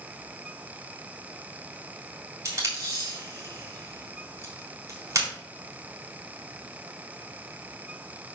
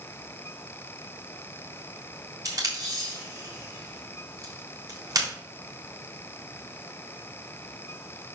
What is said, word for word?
(no speech)